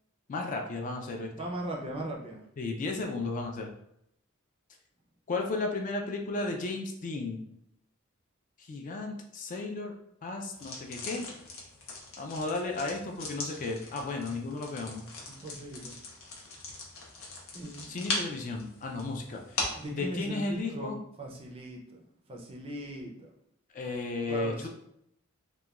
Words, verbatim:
Más rápidas van a ser, ¿viste? Va más rápida, más rápida. Sí, diez segundos van a ser. ¿Cuál fue la primera película de James Dean? Gigant, Sailor, As, no sé qué, qué. Vamos a darle a esto porque no sé qué es. Ah, bueno, ninguno lo pegamos. Cine y televisión. Ah, no, música. ¿De, ¿De quién es el disco? Facilito, facilito. Eh,